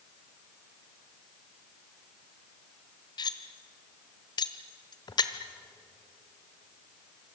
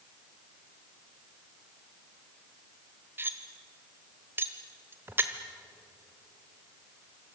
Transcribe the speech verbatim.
(no speech)